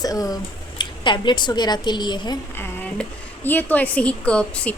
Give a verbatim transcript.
Tablets वगैरह के लिए है। एंड ये तो ऐसे ही कप सिप